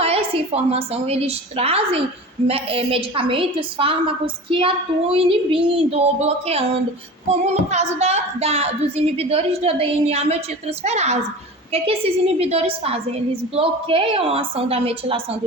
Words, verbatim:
essa informação, eles trazem medicamentos, fármacos que atuam inibindo ou bloqueando, como no caso da, da, dos inibidores do D N A metiltransferase. O que, é que esses inibidores fazem? Eles bloqueiam a ação da metilação do